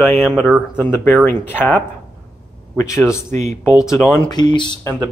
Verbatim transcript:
diameter than the bearing cap, which is the bolted on piece, and the